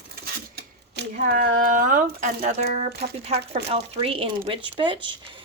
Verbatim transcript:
We have another puppy pack from L three in Witch Bitch.